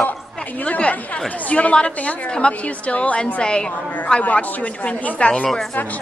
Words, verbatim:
You look good. Thanks. Do you have a lot of fans come up to you still and say, I watched you in Twin Peaks? That's all where...